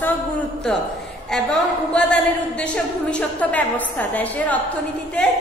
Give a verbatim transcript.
গুরুত্ব এবং উপাদানের উদ্দেশ্যে ভূমিসত্ত্ব ব্যবস্থা দেশের অর্থনীতিতে